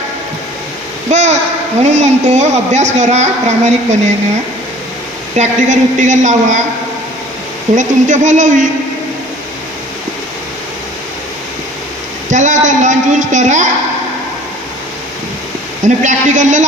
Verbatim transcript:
बघ म्हणून म्हणतो अभ्यास करा प्रामाणिकपणे ना, प्रॅक्टिकल उक्टिकल लावा, थोडं तुमचं भलं होईल. चला आता लंच वंच करा आणि प्रॅक्टिकलला